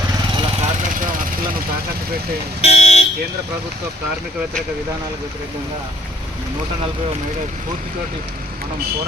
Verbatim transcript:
అలా కార్మిక హక్కులను తాకట్టు పెట్టే కేంద్ర ప్రభుత్వ కార్మిక వ్యతిరేక విధానాలకు వ్యతిరేకంగా నూట నలభై మేడే స్ఫూర్తితోటి మనం